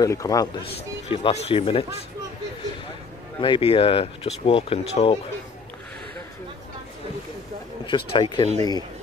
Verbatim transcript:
really come out this few, last few minutes. Maybe uh, just walk and talk. Just take in the